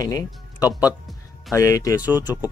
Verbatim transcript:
ini keempat, haya itu cukup